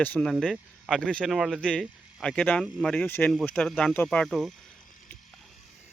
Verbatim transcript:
చేస్తుందండి. అగ్రిషైన్ వాళ్ళది అకిరాన్ మరియు షైన్ బూస్టర్, దాంతోపాటు